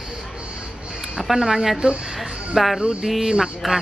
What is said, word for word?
apa namanya itu baru dimakan.